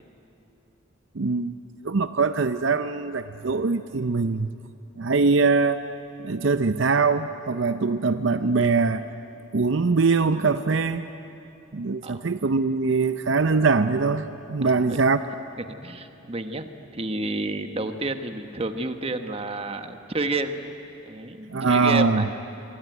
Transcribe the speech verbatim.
Ừm, Lúc mà có thời gian rảnh rỗi thì mình hay ờ, chơi thể thao hoặc là tụ tập bạn bè, uống bia uống cà phê. Sở Ờ, thích của mình thì khá đơn giản thế thôi. Bạn thì sao? mình nhá thì đầu tiên thì mình thường ưu tiên là chơi game. Đấy, chơi game À, này,